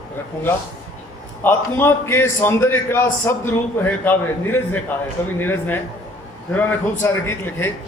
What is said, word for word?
रखूंगा। आत्मा के सौंदर्य का शब्द रूप है काव्य। नीरज ने कहा है, कवि नीरज ने, जिन्होंने खूब सारे गीत लिखे।